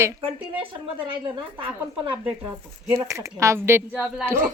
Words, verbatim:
Continuation मध्ये राहिलं ना तर आपण पण अपडेट राहतो, हे लक्षात ठेवा. अपडेट जॉब लागेल